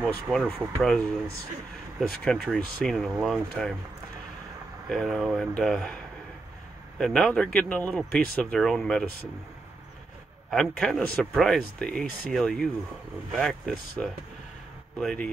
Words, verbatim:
Most wonderful presidents this country's seen in a long time, you know, and uh, and now they're getting a little piece of their own medicine. I'm kind of surprised the A C L U backed this uh, lady.